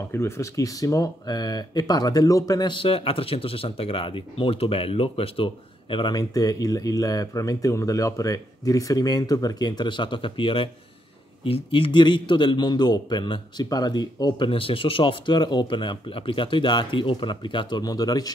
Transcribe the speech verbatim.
anche lui è freschissimo, eh, e parla dell'openness a trecentosessanta gradi, molto bello. Questo è veramente, il, il, probabilmente una delle opere di riferimento per chi è interessato a capire il, il diritto del mondo open. Si parla di open nel senso software, open applicato ai dati, open applicato al mondo della ricerca,